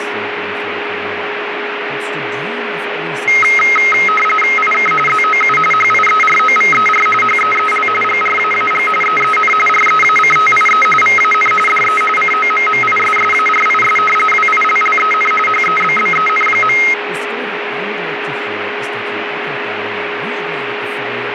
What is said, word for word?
struggling for a career. It's the dream of every successful, right? Anyways, you're not broke. For whatever reason, maybe it's like a skill or like a focus or passion or like an interest, you don't know, you just feel stuck in your business with your business. What should you do? Well, the story that I would like to hear is that you buckled down and reignited the fire